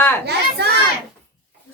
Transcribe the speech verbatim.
Yes, sir.